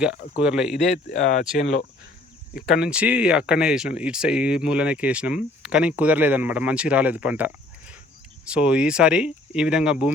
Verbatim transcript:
కుదరలేదు. ఇదే చేనులో ఇక్కడ నుంచి అక్కడనే వేసినాం, ఇటు సైడ్ ఈ మూలనే వేసినాం, కానీ కుదరలేదన్నమాట, మంచిగా రాలేదు పంట. సో ఈసారి ఈ విధంగా భూమి